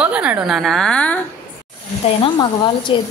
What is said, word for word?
నడవనా అంతైనా మగవాళ్ళ చేతి